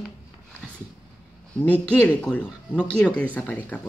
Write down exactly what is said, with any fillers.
así. Me quede color, no quiero que desaparezca.